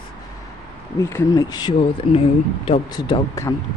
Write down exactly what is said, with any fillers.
we can make sure that no dog-to-dog can